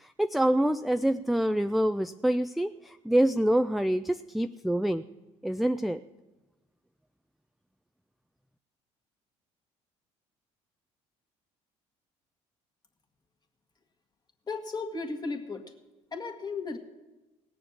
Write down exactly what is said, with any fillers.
It's almost as if the river whisper, you see, there's no hurry, just keep flowing, isn't it? That's so beautifully put. And I think that